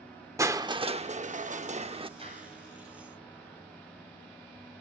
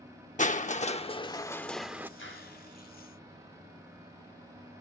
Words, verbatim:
(no speech)